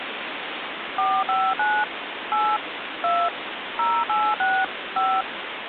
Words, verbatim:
(no speech)